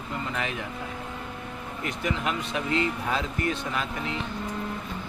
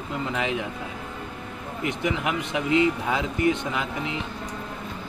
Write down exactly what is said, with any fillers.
में मनाया जाता है। इस दिन हम सभी भारतीय सनातनी